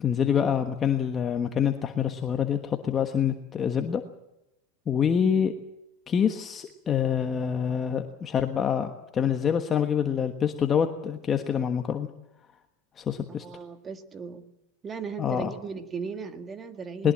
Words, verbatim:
تنزلي بقى مكان ال- مكان التحميرة الصغيرة دي، تحطي بقى سنة زبدة وكيس، آه مش عارف بقى بتعمل ازاي، بس انا بجيب ال- البيستو دوت اكياس كده مع المكرونة، صوص البيستو. اه بيستو. لا انا هنزل اجيب اه من الجنينة عندنا زراعين